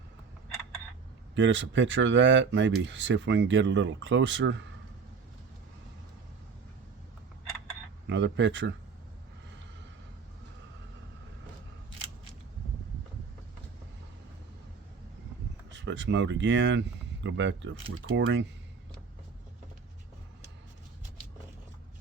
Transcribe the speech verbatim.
get us a picture of that. Maybe see if we can get a little closer. Another picture. Switch mode again. Go back to recording.